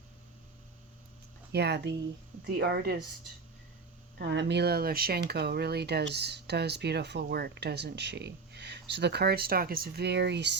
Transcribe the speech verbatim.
yeah, the the artist uh, Mila Lashenko really does does beautiful work, doesn't she? So the cardstock is very